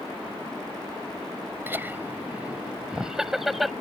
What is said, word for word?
(no speech)